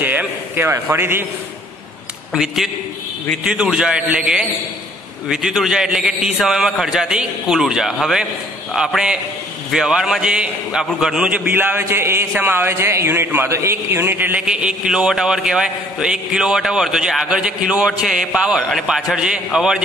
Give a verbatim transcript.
એમ કહેવાય. ફરીથી વિદ્યુત વિદ્યુત ઉર્જા એટલે કે વિદ્યુત ઉર્જા એટલે કે ટી સમયમાં ખર્ચાતી કુલ ઉર્જા. હવે આપણે વ્યવહારમાં જે આપણું ઘરનું જે બિલ આવે છે એ શેમાં આવે છે? યુનિટમાં. તો એક યુનિટ એટલે કે એક કિલોવોટ અવર કહેવાય. તો એક કિલોવોટ અવર, તો જે આગળ જે કિલોવોટ છે એ પાવર અને પાછળ જે અવર